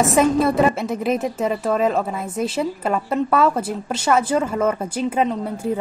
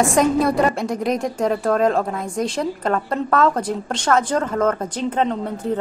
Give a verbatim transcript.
Sengh-Neutrap Integrated Territorial Organization, kalapan pau kajing persyajur halor kajingkran Menteri